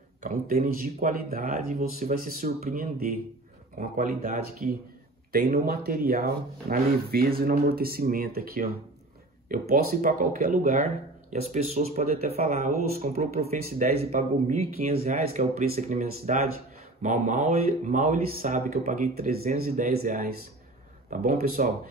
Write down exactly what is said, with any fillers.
É um tênis de qualidade e você vai se surpreender com a qualidade que tem no material, na leveza e no amortecimento aqui, ó. Eu posso ir para qualquer lugar e as pessoas podem até falar, ô, oh, você comprou o Profence dez e pagou mil e quinhentos reais, que é o preço aqui na minha cidade. Mal, mal, mal ele sabe que eu paguei trezentos e dez reais. Tá bom, pessoal?